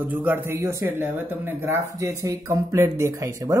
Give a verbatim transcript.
जुगाड़ थई गयो छे એટલે હવે તમને ગ્રાફ જે છે એ કમ્પ્લીટ દેખાય છે, બરાબર।